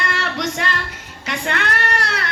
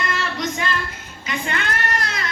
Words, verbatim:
busa kasa